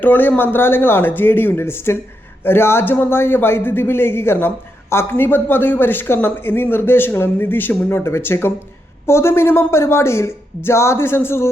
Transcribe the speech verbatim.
Petroleum മന്ത്രാലയങ്ങളാണ് J D യുവിൻ്റെ ലിസ്റ്റിൽ. രാജ്യമൊന്നായ വൈദ്യുതി ബിൽ ഏകീകരണം, അഗ്നിപത് പദവി പരിഷ്കരണം എന്നീ നിർദ്ദേശങ്ങളും നിതീഷ് മുന്നോട്ട് വെച്ചേക്കും. പൊതു മിനിമം പരിപാടിയിൽ ജാതി സെൻസസ്